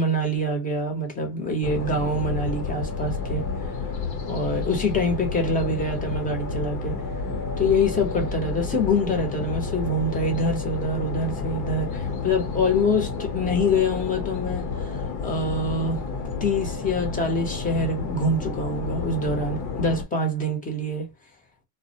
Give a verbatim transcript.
मनाली आ गया, मतलब ये गांव मनाली के आसपास के, और उसी टाइम पे केरला भी गया था मैं गाड़ी चला के। तो यही सब करता रहता, सिर्फ घूमता रहता था मैं, सिर्फ घूमता इधर से उधर, उधर से इधर, मतलब ऑलमोस्ट नहीं गया हूँगा तो मैं आ, तीस या चालीस शहर घूम चुका हूँगा उस दौरान, दस पाँच दिन के लिए